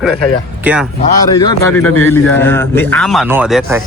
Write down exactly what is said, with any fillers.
થાય ક્યાં આ રહી જો નાની નાની હેલી જાય આમાં નો દેખાય